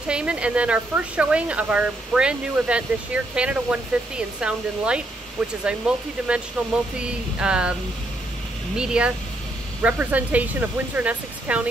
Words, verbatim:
Entertainment, and then our first showing of our brand new event this year, Canada one fifty in Sound and Light, which is a multi-dimensional, multi-media um, representation of Windsor and Essex County